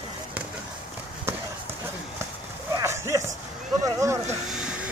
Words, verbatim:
Yes! Kom maar, kom maar.